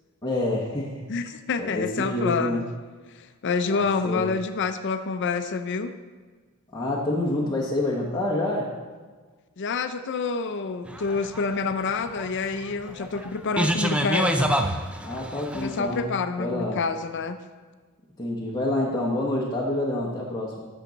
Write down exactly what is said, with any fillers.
É, é Esse esse é o mesmo, plano. né? Mas, Tá João, valeu certo. demais pela conversa, viu? Ah, tamo junto, vai sair, vai jantar já? Já, já tô, tô esperando minha namorada e aí eu já tô preparando comida pra ela. Ah, tá ok Começar o então. preparo Vai no, no lá. caso, né? Entendi. Vai lá então. Boa noite, tá? Obrigadão. Até a próxima.